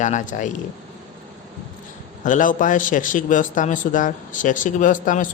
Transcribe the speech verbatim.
जाना चाहिए। अगला उपाय है शैक्षिक व्यवस्था में सुधार। शैक्षिक व्यवस्था में